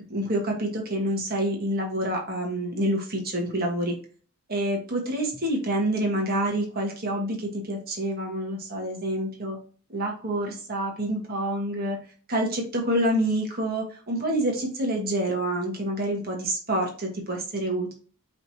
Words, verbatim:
in cui ho capito che non sei in lavoro uhm, nell'ufficio in cui lavori. Ehm, potresti riprendere magari qualche hobby che ti piaceva, non lo so, ad esempio la corsa, ping pong, calcetto con l'amico, un po' di esercizio leggero anche, magari un po' di sport ti può essere ut